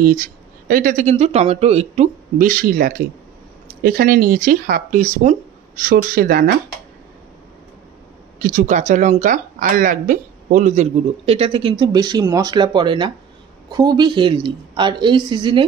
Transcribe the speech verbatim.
নিয়েছি। এইটাতে কিন্তু টমেটো একটু বেশি লাগে। এখানে নিয়েছি হাফ টিস্পুন সর্ষে দানা, কিছু কাঁচা লঙ্কা, আর লাগবে হলুদের গুঁড়ো। এটাতে কিন্তু বেশি মশলা পড়ে না, খুবই হেলদি। আর এই সিজনে